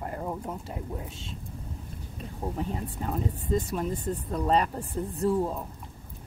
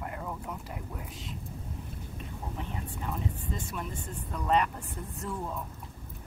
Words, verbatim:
Oh, don't I wish. I can hold my hands now. And it's this one. This is the Lapis Azul.